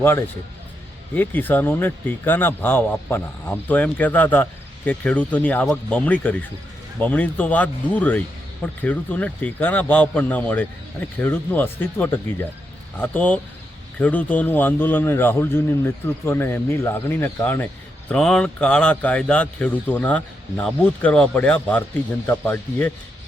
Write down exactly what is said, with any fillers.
વાળે છે એ કિસાનોને ટેકાના ભાવ આપવાના. આમ તો એમ કહેતા હતા કે ખેડૂતોની આવક બમણી કરીશું, બમણીની તો વાત દૂર રહી, પણ ખેડૂતોને ટેકાના ભાવ પણ ન મળે અને ખેડૂતનું અસ્તિત્વ ટકી જાય. આ તો ખેડૂતોનું આંદોલન અને રાહુલજીનું નેતૃત્વ અને એમની લાગણીને કારણે ત્રણ કાળા કાયદા ખેડૂતોના નાબૂદ કરવા પડ્યા ભારતીય જનતા પાર્ટીએ